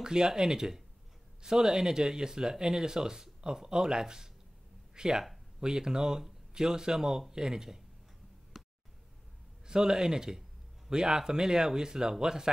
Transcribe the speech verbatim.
Nuclear energy. Solar energy is the energy source of all life. Here, we ignore geothermal energy. Solar energy. We are familiar with the water cycle.